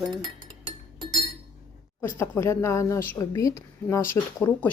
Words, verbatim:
Ось так виглядає наш обід на швидку руку.